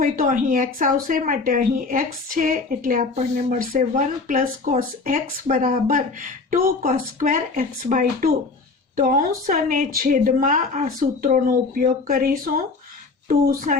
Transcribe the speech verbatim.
હોય તો અહીં એક્સ આવશે, માટે અહીં એક્સ છે એટલે આપણને મળશે વન પ્લસ કોસ એક્સ બરાબર two cos square x by two. તો અંશ અને છેદમાં આ સૂત્રોનો ઉપયોગ કરીશું. Two sign